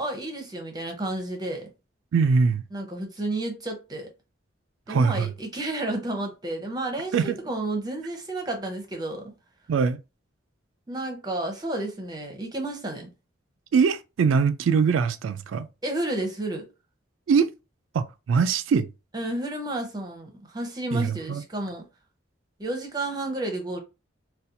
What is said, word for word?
あ、いいですよみたいな感じで、うんうん。なんか普通に言っちゃって、で、まあ、い、はいはいけるやろうと思って、で、まあ練習とかももう全然してなかったんですけど、い。はい。なんか、そうですね、いけましたね。ええ、何キロぐらい走ったんですか？え、フルです、フル。え、あ、マジで？うん、フルマラソン走りえ、ましたよ。しやば。かも、よじかんはんぐらいでゴール。